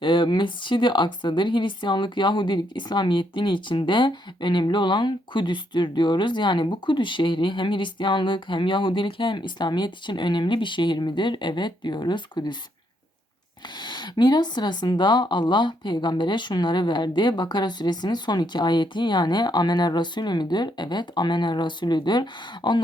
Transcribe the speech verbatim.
e, Mescid-i Aksa'dır. Hristiyanlık, Yahudilik, İslamiyet dini içinde önemli olan Kudüs'tür diyoruz. Yani bu Kudüs şehri hem Hristiyanlık hem Yahudilik hem İslamiyet için önemli bir şehir midir? Evet diyoruz, Kudüs. Miraç sırasında Allah peygambere şunları verdi. Bakara suresinin son iki ayeti, yani Amener Rasulü müdür? Evet, Amener Rasulüdür. Ondan